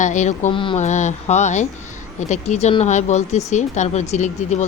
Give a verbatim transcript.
এরকম হয়, এটা কি জন্য হয় বলতেছি। তারপর ঝিলিক দিদি